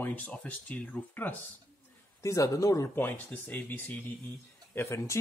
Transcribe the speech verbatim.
points of a steel roof truss. These are the nodal points, this A, B, C, D, E, F and G.